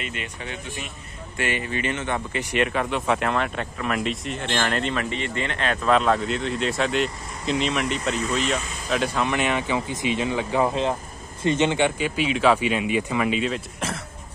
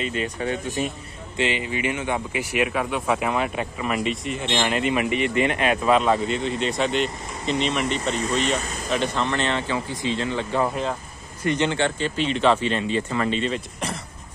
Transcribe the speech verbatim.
देख सकते तुसीं ते वीडियो नूं दब के शेयर कर दो। फतेहाबाद ट्रैक्टर मंडी सी हरियाणे की मंडी दिन ऐतवार लगती है। तुसीं देख सकते किन्नी मंडी भरी हुई आ तुहाडे सामने आ, क्योंकि सीजन लगा होया सीजन करके भीड़ काफ़ी रहिंदी इत्थे मंडी दे विच।